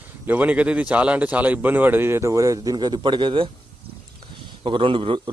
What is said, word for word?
లేవనికైతే ఇది చాలా అంటే చాలా ఇబ్బంది పడేది. ఇదైతే దీనికైతే ఇప్పటికైతే ఒక రెండు